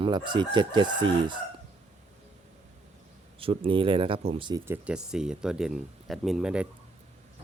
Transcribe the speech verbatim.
สำหรับสี่เจ็ดเจ็ดสี่ชุดนี้เลยนะครับผมสี่เจ็ดเจ็ดสี่ตัวเด่นแอดมินไม่ได้